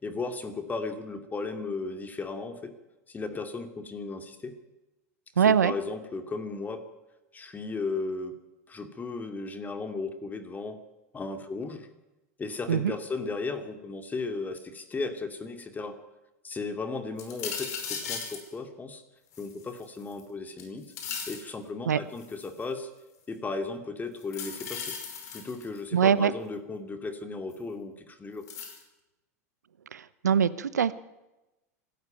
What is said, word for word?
et voir si on peut pas résoudre le problème, heu, différemment, en fait, si la personne continue d'insister. Ouais, C'est par ouais. exemple, comme moi, je suis, heu, je peux généralement me retrouver devant un feu rouge et certaines Mmh mh. personnes derrière vont commencer, heu, à s'exciter, à klaxonner et cetera. C'est vraiment des moments où en fait il faut prendre sur soi, je pense, qu'on peut pas forcément imposer ses limites et tout simplement Ouais. attendre que ça passe et par exemple peut-être les laisser passer. Plutôt que je sais pas, Ouais, par ouais. exemple de con de klaxonner en retour ou quelque chose du genre. Non, mais tout à